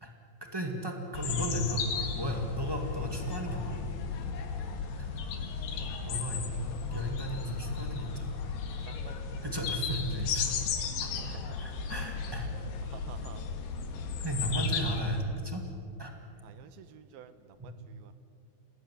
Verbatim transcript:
그때 딱 그럼 이건 됐다. 뭐야? 너가 너가 추구하는 게 뭐야? 너가 여행 다니면서 추구하는 게 있잖아. 그쵸? 그냥 낭만주의 알아야죠. 그쵸? 아 현실주의인 줄 알았는데 낭만주의와